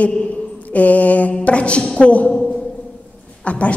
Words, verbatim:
é, praticou a partir